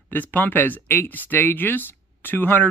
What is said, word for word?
This pump has eight stages, two hundred